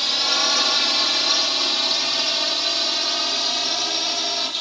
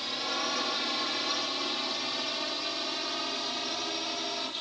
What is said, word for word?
(no speech)